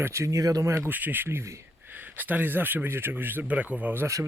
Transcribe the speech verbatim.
Nie wiadomo jak uszczęśliwi. Stary zawsze będzie czegoś brakowało, zawsze